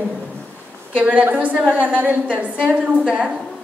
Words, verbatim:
que Veracruz se va a ganar el tercer lugar